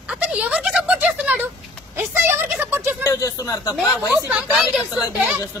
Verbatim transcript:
అతను ఎవరికి సపోర్ట్ చేస్తున్నాడు? ఎస్ఐ ఎవరికి సపోర్ట్ చేస్తున్నాడు? చేస్తున్నారు తప్ప వైసీపీ కార్యకర్తలకు చేస్తున్నారు.